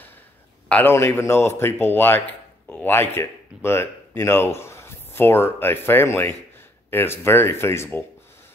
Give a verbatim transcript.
I don't even know if people like like it, but, you know, for a family, it's very feasible.